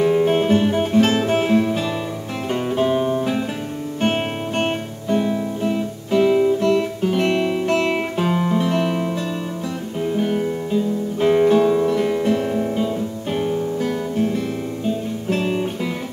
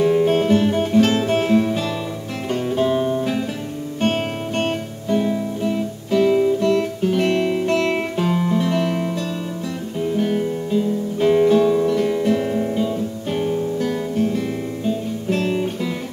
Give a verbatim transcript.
(no speech)